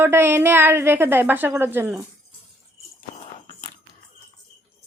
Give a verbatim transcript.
ওটা এনে আর রেখে দেয় বাসা করার জন্য।